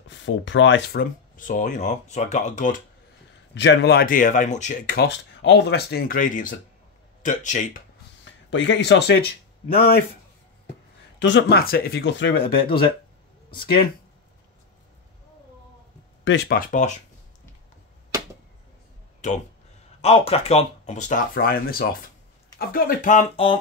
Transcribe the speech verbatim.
full price for them. So, you know, so I got a good general idea of how much it'd cost. All the rest of the ingredients are dirt cheap. But you get your sausage, knife. Doesn't matter if you go through it a bit, does it? Skin. Bish, bash, bosh. Done. I'll crack on and we'll start frying this off. I've got my pan on